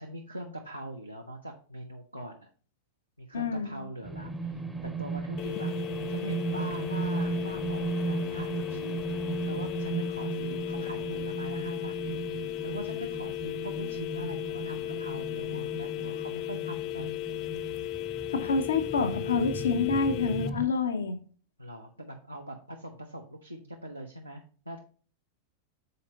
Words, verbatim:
ฉันมีเครื่องกะเพราอยู่แล้วเนาะจากเมนูก่อนอ่ะมีเคอืมรื่องกะเพราเหลือละแต่ตัววัตถุดิบหลักเนี่ยจะเป็นปลาหน้าหน้าหมูหน้าผักชีแต่ว่าฉันไปขอซื้อเขาขายผลไม้ละห้าบาทหรือว่าฉันไปขอซื้อพวกลูกชิ้นอะไรมาทำกะเพราเลยอย่างเงี้ยแต่ว่าเขาไม่ค่อยทำกันกะเพราไส้กรอกกะเพราลูกชิ้นได้เธออร่อยหรอแต่แบบเอาแบบผสมผสมลูกชิ้นกันไปเลยใช่ไหมน่า